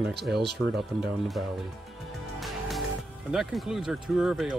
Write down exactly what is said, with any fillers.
Connects Aylesford up and down the valley. And that concludes our tour of Aylesford.